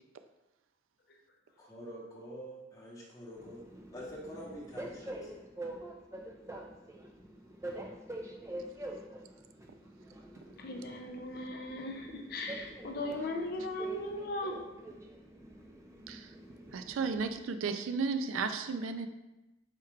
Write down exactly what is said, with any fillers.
کاراکا پنج کاراکا بعد فکر کنم میتونم The next station is Gilson. بچه ها اینا که تو دکی نمیسین افشین بنه